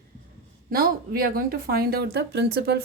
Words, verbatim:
Now we are going to find out the principal